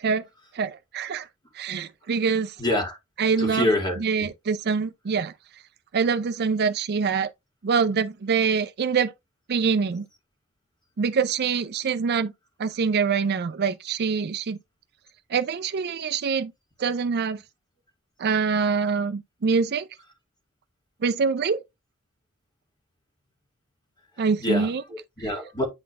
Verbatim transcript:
her her because Yeah, I to love hear her. the the song. Yeah, I love the song that she had. Well, the the in the beginning because she she's not a singer right now. Like she she I think she she doesn't have uh music recently. I Yeah, think. yeah, but